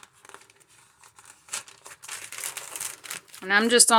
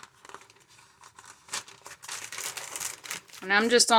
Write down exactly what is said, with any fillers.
And I'm just on